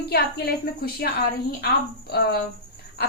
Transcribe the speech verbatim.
कि आपकी लाइफ में खुशियां आ रही, आप आ,